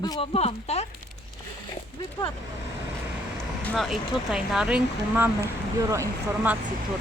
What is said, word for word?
Było wam, tak? Wypadło. No i tutaj na rynku mamy Biuro Informacji Turystycznej.